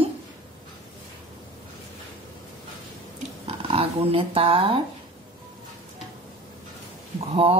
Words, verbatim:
আগুনে তার ঘর